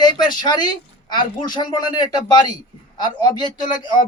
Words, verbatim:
টাইপের শাড়ি আর গুলশান বনানীর একটা বাড়ি আর অবজেক্ট